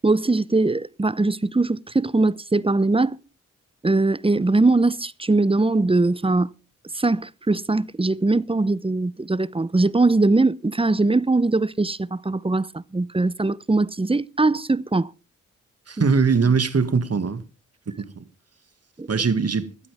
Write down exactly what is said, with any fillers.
Moi aussi, j'étais, bah, je suis toujours très traumatisée par les maths. Euh, et vraiment, là, si tu me demandes de, enfin, cinq plus cinq, j'ai même pas envie de, de- de répondre. J'ai pas envie de même, enfin, j'ai même pas envie de réfléchir hein, par rapport à ça. Donc, euh, ça m'a traumatisée à ce point. Oui, non, mais je peux comprendre, hein. Je peux comprendre. Moi, j'ai j'ai